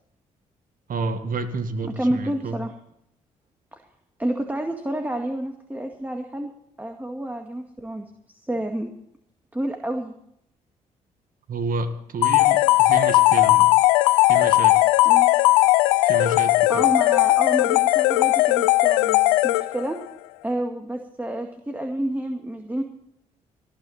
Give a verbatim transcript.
اه فايكنجز ما برضه كملتوش سمعته. بصراحة. اللي كنت عايزة اتفرج عليه وناس كتير قالت لي عليه حلو، آه، هو جيم اوف ثرونز، بس آه، طويل قوي. هو طويل وفيه مشكلة، فيه مشاهد فيه مشاهد اه كتير. ما اه ما دي بصراحة برضه كانت آه، مشكلة. آه، بس آه، كتير قالوا لي ان هي مش دي